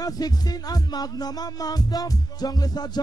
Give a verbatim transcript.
sixteen and Magnum and Magnum. Jungle is a